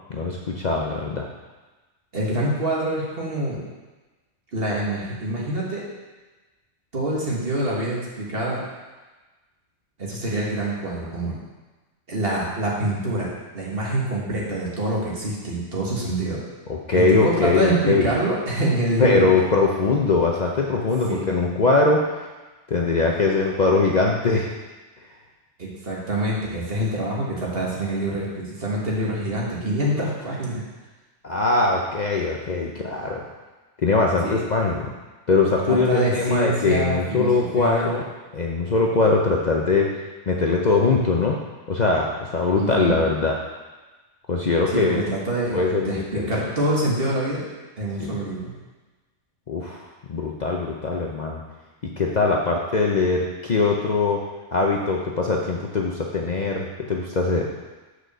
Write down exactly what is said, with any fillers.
No lo he escuchado, la verdad. El gran cuadro es como la ima- imagínate todo el sentido de la vida explicado. Eso sería el gran cuadro, como la, la pintura, la imagen completa de todo lo que existe y todo su sentido. Ok, El tipo ok, trata de ok. explicarlo en el... Pero profundo, bastante profundo, porque en Sí, un cuadro tendría que ser un cuadro gigante. exactamente. Ese es el trabajo que trata de hacer en el libro, precisamente el libro es gigante, quinientas páginas. Ah, ok, ok, claro. Tiene bastantes Sí, páginas. Pero está curioso trata el de tema de que en ciencia, un solo filosofía. cuadro, en un solo cuadro tratar de meterle todo junto, ¿no? O sea, está brutal, la Ujú. verdad. Considero Sí, porque que trata puede de, ser de muy explicar interesante. todo el sentido de la vida en un solo libro. Uf, brutal, brutal, hermano. ¿Y qué tal, aparte de leer, qué otro hábito, qué pasatiempo te gusta tener? ¿Qué te gusta hacer?